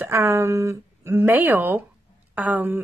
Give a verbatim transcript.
um, male um,